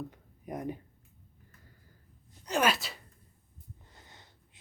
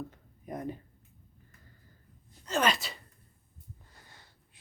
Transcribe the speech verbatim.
Yani. Evet.